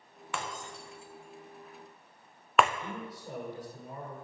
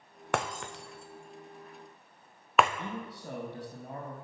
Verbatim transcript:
Even so, does the moral